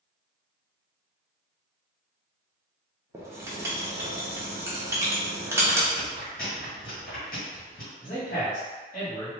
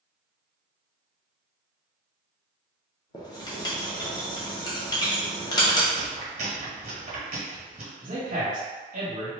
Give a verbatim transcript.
As they passed, Edward,